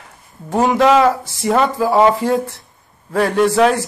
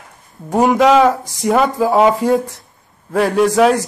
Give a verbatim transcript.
Bunda sihat ve afiyet ve lezaiz